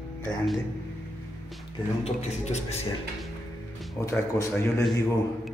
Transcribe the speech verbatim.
grande, le da un toquecito especial. Otra cosa, yo le digo